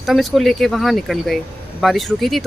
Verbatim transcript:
तो हम इसको लेके वहाँ निकल गए। बारिश रुकी थी